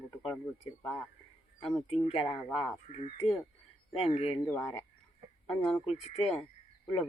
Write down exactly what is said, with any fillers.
போட்டு குழம்பு வச்சுருப்பா, நம்ம திங்கலாம் வா அப்படின்ட்டு வேங்கேருந்து வாரேன். வந்தோடனே குளிச்சுட்டு உள்ளே